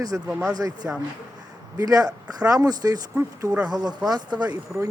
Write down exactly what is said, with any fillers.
За двома зайцями. Біля храму стоїть скульптура Голохвастова і Пронь.